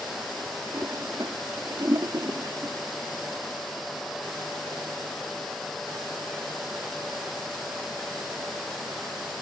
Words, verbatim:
(no speech)